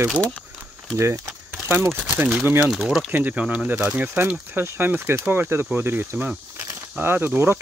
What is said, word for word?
되고, 이제 샤인머스켓은 익으면 노랗게 이제 변하는데, 나중에 샤인머스켓 수확할 때도 보여드리겠지만 아주 노랗게